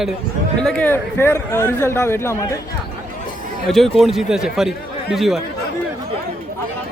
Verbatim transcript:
એટલે કે ફેર રિઝલ્ટ આવે એટલા માટે જોઈ કોણ જીતે છે ફરી બીજી વાર.